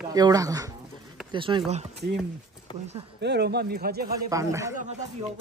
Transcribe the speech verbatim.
एउटाको त्यसमै गयो पान्डा